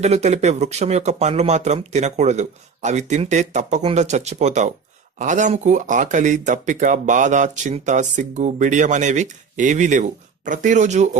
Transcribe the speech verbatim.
బిడ్డలు తెలిపే వృక్షం యొక్క పండ్లు మాత్రం తినకూడదు, అవి తింటే తప్పకుండా చచ్చిపోతావు. ఆదాముకు ఆకలి, దప్పిక, బాధ, చింత, సిగ్గు, బిడియం అనేవి ఏవీ లేవు. ప్రతిరోజు